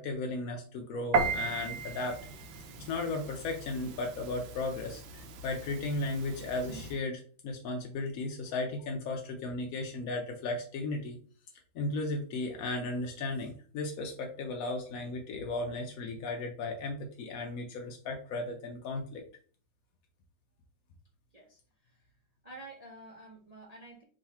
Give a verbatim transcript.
active willingness to grow and adapt. It's not about perfection, but about progress. By treating language as a shared responsibility, society can foster communication that reflects dignity, inclusivity, and understanding. This perspective allows language to evolve naturally, guided by empathy and mutual respect rather than conflict. Yes, and I uh, um, uh, and I think